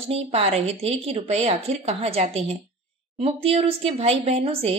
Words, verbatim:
नहीं पा रहे थे कि रुपए आखिर कहाँ जाते हैं। मुक्ति और उसके भाई बहनों से